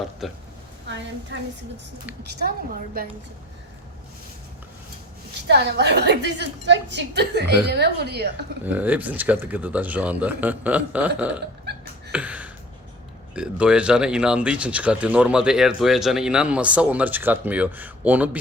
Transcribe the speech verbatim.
arttı. Aynen, bir tanesi gıdısın. İki tane var bence. İki tane var. Bak dışarı tutsak çıktı. Elime vuruyor. Ee, hepsini çıkarttık gıdıdan şu anda. Doyacağına inandığı için çıkartıyor. Normalde eğer doyacağına inanmazsa onları çıkartmıyor. Onu bir